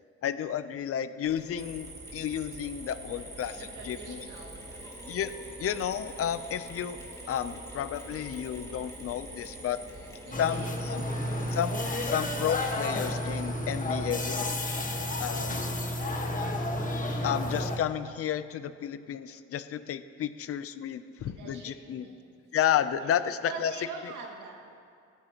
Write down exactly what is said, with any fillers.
I do agree. Like using you using the old classic jeeps. You you know um, if you um probably you don't know this, but some um, some some pro players in N B A um, um just coming here to the Philippines just to take pictures with the jeepney. Yeah, th- that is the classic.